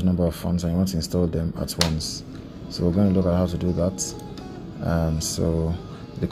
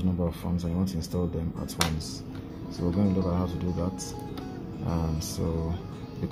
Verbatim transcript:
number of fonts and you want to install them at once. So we're going to look at how to do that. Um, so